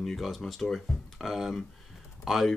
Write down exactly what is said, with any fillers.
you guys my story. Um, I